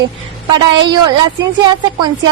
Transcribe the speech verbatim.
Para ello, la ciencia ha secuenciado